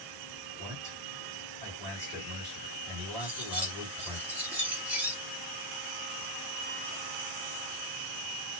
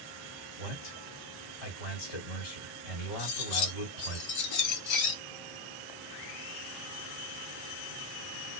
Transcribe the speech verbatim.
What? I glanced at Mercer, and he laughed aloud with pleasure.